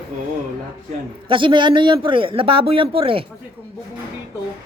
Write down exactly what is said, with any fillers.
Oo, lahat yan. Kasi may ano yan, pre. Lababo yan, pre. Kasi kung bubong dito,